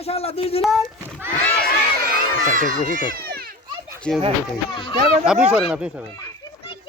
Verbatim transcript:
মাশাআল্লাহ দুই দিলেন মাশাআল্লাহ বসে থাক চেয়ার বসে থাক আপনি সরেন আপনি সরেন